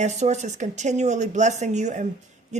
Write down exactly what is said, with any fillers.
and source is continually blessing you and, you